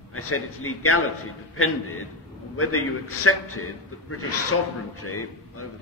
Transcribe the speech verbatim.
I said its legality depended on whether you accepted that British sovereignty over